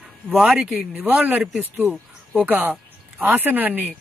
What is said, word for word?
వారికి నివాళులర్పిస్తూ ఒక ఆసనాన్ని